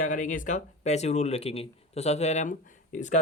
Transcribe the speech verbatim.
क्या करेंगे, इसका पैसिव रूल रखेंगे। तो सबसे पहले हम इसका